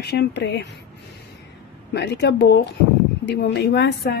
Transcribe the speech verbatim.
Siyempre, maalikabok, hindi mo maiwasan.